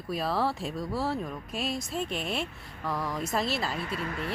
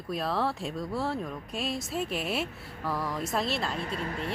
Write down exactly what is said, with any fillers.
고요. 대부분 이렇게 세 개 어, 이상인 아이들인데요.